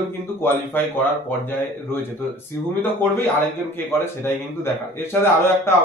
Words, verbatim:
কিন্তু কোয়ালিফাই করার পর্যায়ে রয়েছে। তো শ্রীভূমি তো করবেই, আরেকজন কে করে সেটাই কিন্তু দেখার। এর সাথে আরো একটা